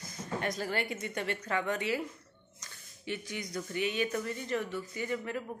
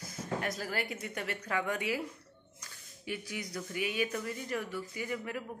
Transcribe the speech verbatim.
ऐसा लग रहा है कितनी तबीयत ख़राब हो रही है, ये चीज़ दुख रही है। ये तो मेरी जो दुखती है जब मेरे